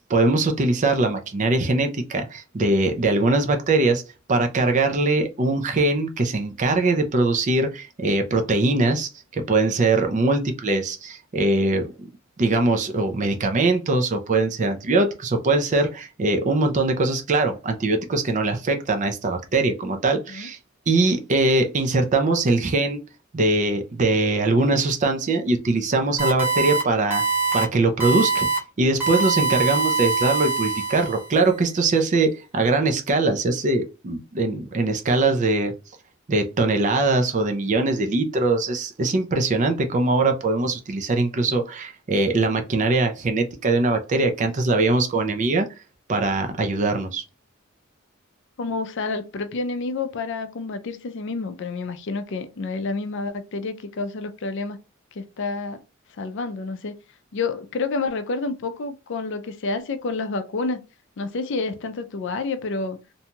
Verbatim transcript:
Podemos utilizar la maquinaria genética de, de algunas bacterias para cargarle un gen que se encargue de producir eh, proteínas que pueden ser múltiples, eh, digamos, o medicamentos, o pueden ser antibióticos, o pueden ser eh, un montón de cosas, claro, antibióticos que no le afectan a esta bacteria como tal, y eh, insertamos el gen de, de alguna sustancia y utilizamos a la bacteria para, para que lo produzca. Y después nos encargamos de aislarlo y purificarlo. Claro que esto se hace a gran escala, se hace en, en escalas de, de toneladas o de millones de litros. Es, es impresionante cómo ahora podemos utilizar incluso eh, la maquinaria genética de una bacteria que antes la veíamos como enemiga para ayudarnos. Cómo usar al propio enemigo para combatirse a sí mismo, pero me imagino que no es la misma bacteria que causa los problemas que está salvando, no sé. Yo creo que me recuerda un poco con lo que se hace con las vacunas. No sé si es tanto tu área, pero